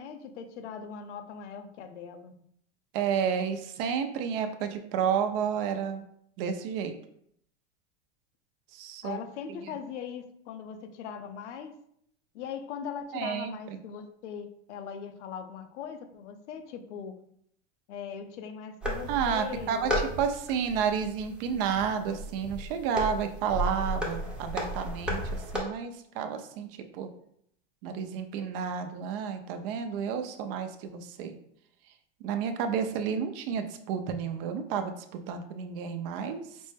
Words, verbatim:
né, de ter tirado uma nota maior que a dela. É, e sempre em época de prova era desse jeito. Ela sempre Sofria. fazia isso quando você tirava mais. E aí, quando ela tirava mais que Sempre. você, ela ia falar alguma coisa pra você? Tipo, é, eu tirei mais que Ah, você. ficava tipo assim, nariz empinado, assim, não chegava e falava abertamente, assim, mas ficava assim, tipo, nariz empinado. Ai, tá vendo? Eu sou mais que você. Na minha cabeça ali não tinha disputa nenhuma, eu não estava disputando com ninguém, mas